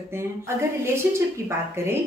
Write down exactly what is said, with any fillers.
हैं। अगर रिलेशनशिप की बात करें